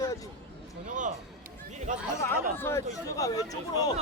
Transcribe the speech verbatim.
정영아, 미리 가서 같이 가봐. 왼쪽으로.